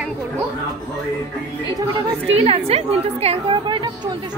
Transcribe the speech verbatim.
Scan করবো। এই ছবিটা স্টিল আছে কিন্তু স্ক্যান করার পর এটা চলতে